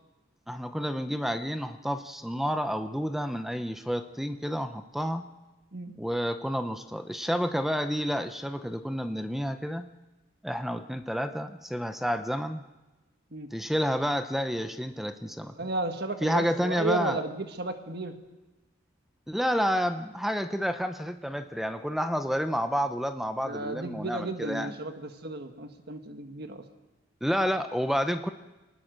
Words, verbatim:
احنا كنا بنجيب عجين نحطها في الصنارة او دودة من اي شوية طين كده ونحطها وكنا بنصطاد. الشبكة بقى دي لا، الشبكة دي كنا بنرميها كده احنا واتنين تلاتة، تسيبها ساعة زمن تشيلها بقى تلاقي عشرين تلاتين سمكة. في حاجة تانية بقى، ولا بتجيب شبك كبير؟ لا لا، حاجة كده خمسة ستة متر يعني. كنا احنا صغيرين مع بعض، ولاد مع بعض بنلم ونعمل كده يعني. شبكة الصيد خمسة ستة متر دي كبيرة اصلا. لا لا، وبعدين كنا